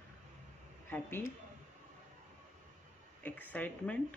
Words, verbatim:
happy, excitement,